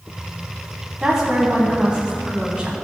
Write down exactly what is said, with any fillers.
That's where one crosses the Korocha.